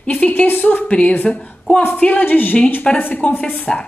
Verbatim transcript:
e fiquei surpresa com a fila de gente para se confessar.